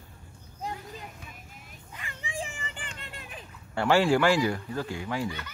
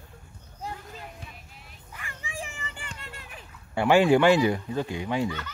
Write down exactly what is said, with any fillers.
Eh, main je, main je. It's okay, main je.